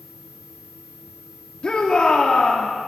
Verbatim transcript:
Two one!